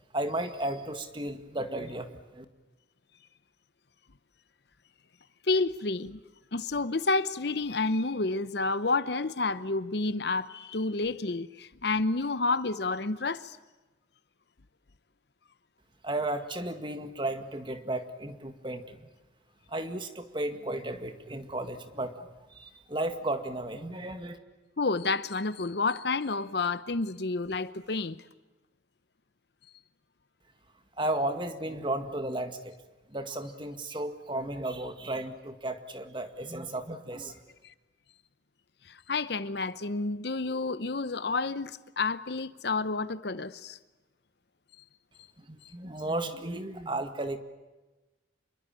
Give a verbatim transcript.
I might have to steal that idea. Feel free. So, besides reading and movies, uh, what else have you been up to lately? And new hobbies or interests? I have actually been trying to get back into painting. I used to paint quite a bit in college, but life got in the way. Oh, that's wonderful. What kind of uh, things do you like to paint? I have always been drawn to the landscape. There's something so calming about trying to capture the essence of a place. I can imagine. Do you use oils, acrylics, or watercolors? Mostly alkali